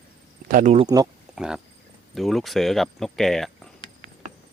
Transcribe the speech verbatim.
ถ้าดูลูกนกนะครับดูลูกเสือกับนกแก่